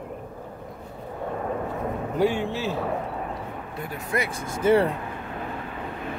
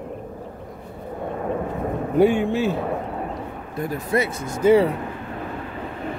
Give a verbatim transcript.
Believe me, the effects is there.